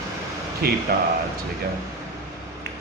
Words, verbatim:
Kita, Digga.